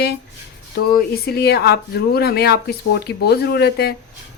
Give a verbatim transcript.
तो इसलिए आप ज़रूर, हमें आपकी सपोर्ट की बहुत ज़रूरत है।